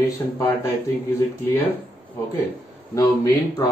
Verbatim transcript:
Part I think is it clear? Okay. Now main problem.